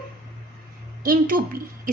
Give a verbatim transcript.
into B